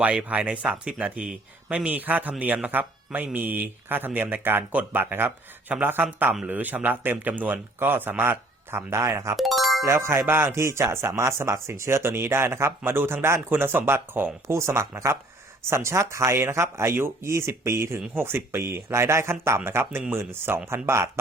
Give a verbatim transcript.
ไปภายในสามสิบนาทีไม่มีค่าธรรมเนียมนะครับไม่มีค่าธรรมเนียมในการกดบัตรนะครับชำระขั้นต่ำหรือชำระเต็มจำนวนก็สามารถทำได้นะครับแล้วใครบ้างที่จะสามารถสมัครสินเชื่อตัวนี้ได้นะครับมาดูทางด้านคุณสมบัติของผู้สมัครนะครับสัญชาติไทยนะครับอายุยี่สิบปีถึงหกสิบปีรายได้ขั้นต่ำนะครับ หนึ่งหมื่นสองพัน บาท